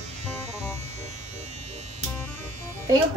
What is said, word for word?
Tem o